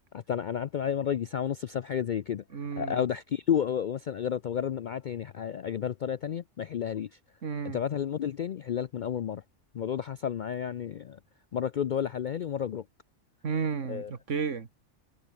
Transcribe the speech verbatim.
حتى انا انا قعدت معاه مره يجي ساعه ونص بسبب حاجه زي كده. امم. اقعد احكي له و- ومثلا اجرب، طب اجرب معاه تاني، اجيبها له بطريقه تانيه ما يحلها ليش، امم. تبعتها للموديل تاني يحلها لك من اول مره. الموضوع ده حصل معايا يعني، مره كلود هو اللي حلها لي ومره جروك. امم. آه، اوكي.